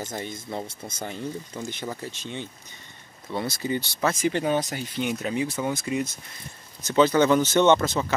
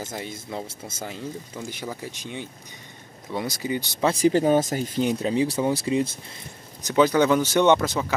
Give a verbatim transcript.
As raízes novas estão saindo, então deixa ela quietinha aí. Tá bom, meus queridos? Participem da nossa rifinha entre amigos, tá bom, meus queridos? Você pode estar levando o celular para sua casa.